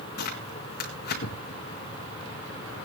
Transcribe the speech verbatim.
(no speech)